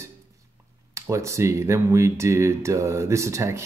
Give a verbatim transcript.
let's see, then we did uh, this attack